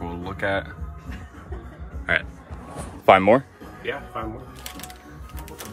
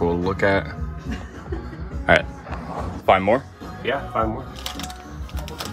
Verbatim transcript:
we'll look at. All right, five more? Yeah, five more.